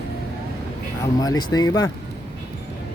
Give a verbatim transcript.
Umalis na yung iba.